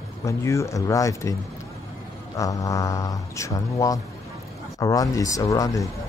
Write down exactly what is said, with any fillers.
when you arrived in uh, Chuan Wan, around is around the